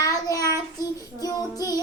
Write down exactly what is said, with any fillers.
आ गया कि क्योंकि